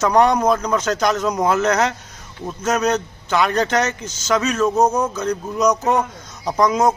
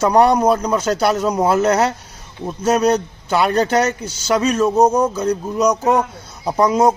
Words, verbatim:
तमाम ward number सैंतालीस में मोहल्ले हैं, उतने में टारगेट है कि सभी लोगों को, गरीब गुरुओं को, अपंगों